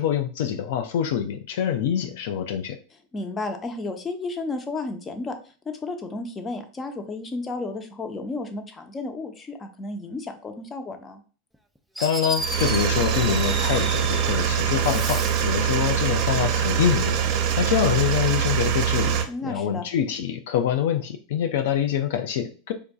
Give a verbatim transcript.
后用自己的话复述一遍，确认理解是否正确。明白了。哎呀，有些医生呢说话很简短，那除了主动提问呀，家属和医生交流的时候有没有什么常见的误区啊，可能影响沟通效果呢？当然了，就比如说避免问太远或者情绪化的话，比如说这种方法肯定有用，那这样容易让医生觉得被质疑。嗯那要问是的。具体客观的问题，并且表达理解和感谢，更